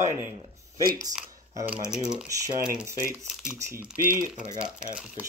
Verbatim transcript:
Shining Fates. Out of my new Shining Fates E T B that I got at the Fish